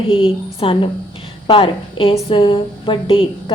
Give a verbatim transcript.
ਹੀ ਸਨ। ਪਰ ਇਸ ਵੱਡੀ